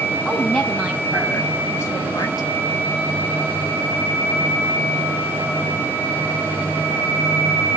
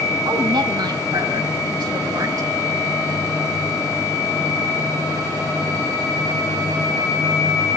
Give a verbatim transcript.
Oh, never mind her, Mister Wart.